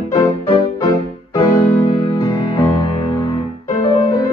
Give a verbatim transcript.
(no speech)